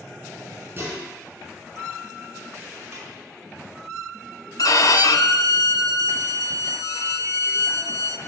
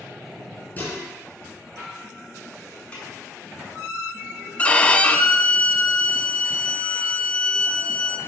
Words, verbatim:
(no speech)